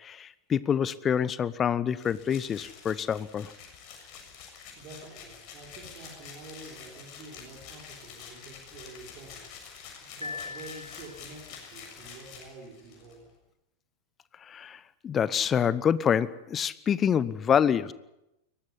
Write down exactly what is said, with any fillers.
People whose parents are from different places, for example. But I think that nowadays I can see more complicated because uh, because the way you're connected to it and your values evolve. That's a good point. Speaking of values,